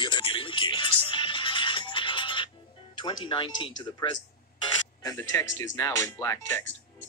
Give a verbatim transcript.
twenty nineteen to the present. And the text is now in black text.